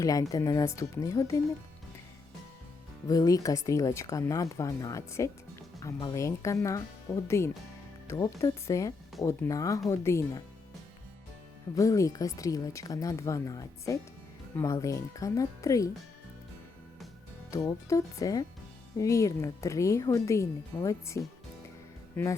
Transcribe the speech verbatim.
Гляньте на наступний годинник. Велика стрілочка на дванадцять, а маленька на один. Тобто це одна година. Велика стрілочка на дванадцять, маленька на три. Тобто це вірно, три години. Молодці.